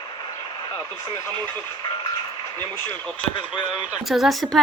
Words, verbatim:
A, to w sumie hamulców nie musimy podczekać, bo ja ją i tak... Co, zasypałem